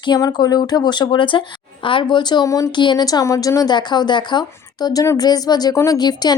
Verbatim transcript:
কি আমার কোলে উঠে বসে পড়েছে আর বলছে ওমন কি এনেছো আমার জন্য দেখাও দেখাও তোর জন্য ড্রেস বা যে কোনো গিফটই